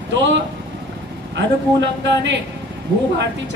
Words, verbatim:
तो అనుకూలంగానే భూభారతి